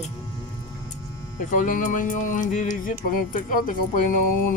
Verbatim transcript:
Ikaw lang naman yung hindi legit. Pag nag-take out, ikaw pa yung nangunguna.